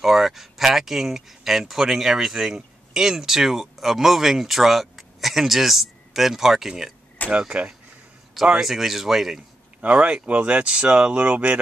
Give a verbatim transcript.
or packing and putting everything into a moving truck and just then parking it. Okay. So All basically right. just waiting. All right. Well, that's a little bit